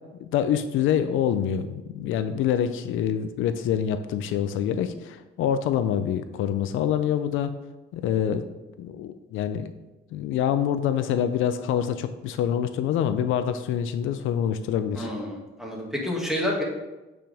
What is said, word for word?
da üst düzey olmuyor. Yani bilerek e, üreticilerin yaptığı bir şey olsa gerek. Ortalama bir koruma sağlanıyor bu da. E, yani yağmurda mesela biraz kalırsa çok bir sorun oluşturmaz ama bir bardak suyun içinde sorun oluşturabilir. Hımm, anladım. Peki bu şeyler